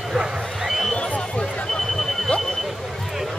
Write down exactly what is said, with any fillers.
이거?